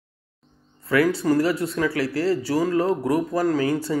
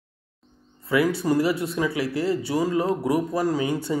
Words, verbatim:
friends, ముందుగా చూసుకున్నట్లయితే జూన్లో గ్రూప్ వన్ మెయిన్స్